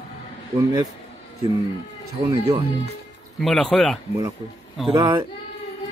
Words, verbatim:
ôn ép chìm sau này giỏi. Mưa là khơi à? Mưa là khơi. Thực ra